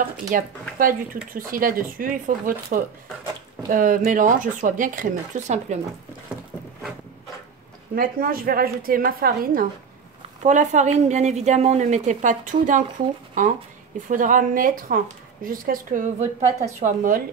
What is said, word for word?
Il n'y a pas du tout de souci là-dessus. Il faut que votre euh, mélange soit bien crémeux, tout simplement. Maintenant, je vais rajouter ma farine. Pour la farine, bien évidemment, ne mettez pas tout d'un coup. Hein. Il faudra mettre jusqu'à ce que votre pâte soit molle